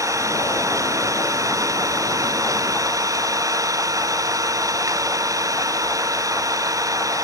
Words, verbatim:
(no speech)